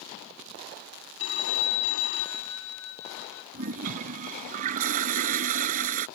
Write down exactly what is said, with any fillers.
(no speech)